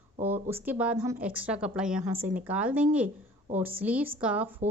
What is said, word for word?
और उसके बाद हम एक्स्ट्रा कपड़ा यहाँ से निकाल देंगे और स्लीव्स का